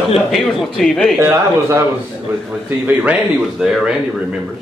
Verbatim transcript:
He was with T V. And I was, I was with, with T V. Randy was there. Randy remembers.